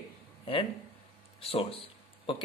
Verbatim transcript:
and source. Okay.